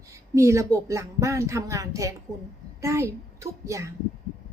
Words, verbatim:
มีระบบหลังบ้านทำงานแทนคุณได้ทุกอย่าง